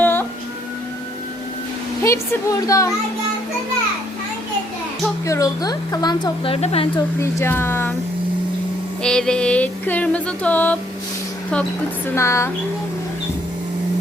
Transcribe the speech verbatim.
Hepsi burada. Çok yoruldu. Kalan topları da ben toplayacağım. Evet, kırmızı top top kutusuna.